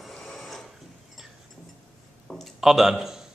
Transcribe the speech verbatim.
All done.